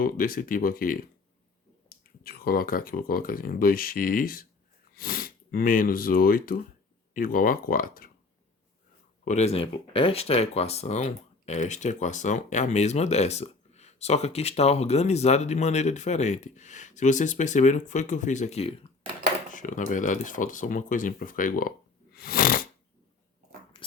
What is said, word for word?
desse tipo aqui. Deixa eu colocar aqui, vou colocar assim, dois x menos oito igual a quatro. Por exemplo, esta equação, esta equação é a mesma dessa. Só que aqui está organizado de maneira diferente. Se vocês perceberam o que foi que eu fiz aqui. Deixa eu, na verdade, falta só uma coisinha para ficar igual.